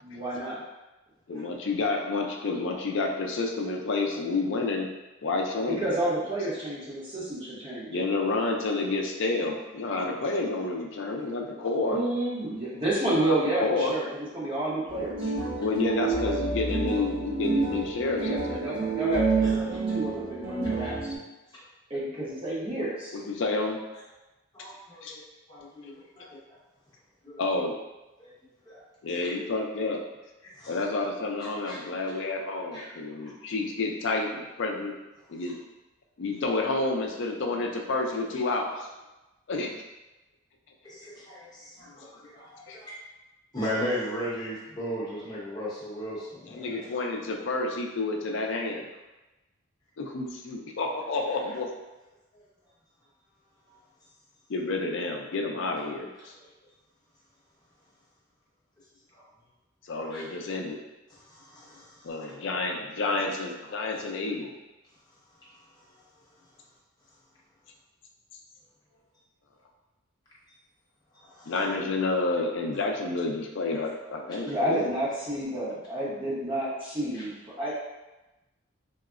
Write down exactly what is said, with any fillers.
Why not? And once you got, once, because once you got the system in place and we winning, why change? Because all the players change, so the system should change. Give them a run until it gets stale. No, the players don't really change, not the core. Mm, yeah, this one will, yeah, for sure. It's going to be all new players. Well, yeah, that's because you're getting new, getting new shares. Yeah, no, no, no, two of them big ones, perhaps. Eight, because it's eight years. What'd you say on? Oh. Yeah, you fucked up. But that's all that's coming on. I'm glad we're at home. When the sheets get tight, president, you, get, you throw it home instead of throwing it to first with two outs. Man, they Reggie Bull, this nigga Russell Wilson. That nigga pointed to first, he threw it to that hand. Look who's you. Get rid of them. Get them out of here. It's already just ended. Well, the Giants, Giants, and Giants and the Eagles. Niners in uh in Jacksonville just played. I, I think. Yeah, I did not see the. I did not see. I